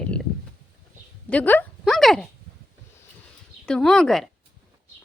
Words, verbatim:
એટલે જગુ શું કરે તું શું કરે